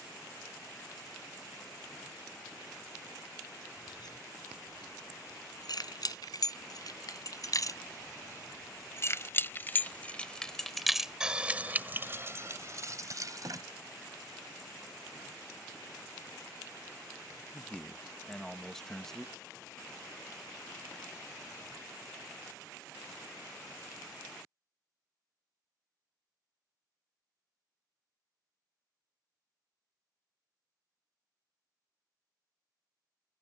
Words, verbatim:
And almost translate.